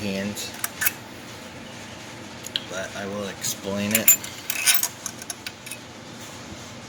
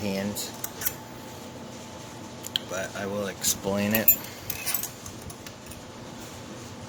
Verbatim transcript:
hands, but I will explain it.